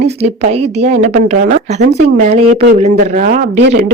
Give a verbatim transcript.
Slip ஆகி தியா என்ன பண்றான்னா ரதன் சிங் மேலேயே போய் விழுந்துடுறா. அப்படியே ரெண்டு